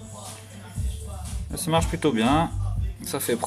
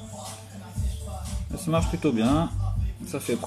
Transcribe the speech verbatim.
Ça marche plutôt bien. Ça fait